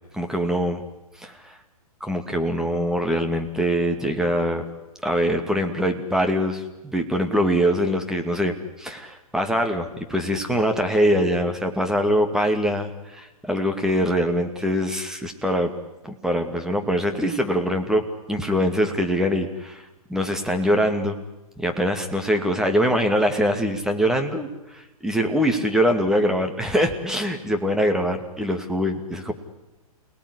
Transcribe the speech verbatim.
como que uno, como que uno realmente llega a ver, por ejemplo, hay varios, vi- por ejemplo, videos en los que, no sé, pasa algo y pues sí es como una tragedia ya, o sea, pasa algo, baila, algo que realmente es, es para, para pues uno ponerse triste, pero por ejemplo, influencers que llegan y nos están llorando y apenas, no sé, o sea, yo me imagino la escena así, están llorando y dicen, uy, estoy llorando, voy a grabar y se ponen a grabar y lo suben, y es como